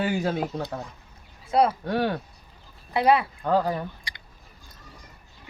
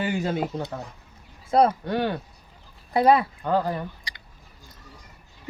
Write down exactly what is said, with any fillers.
Examine ko na tayo. So? Hmm. Kaya ba? Oo, kaya.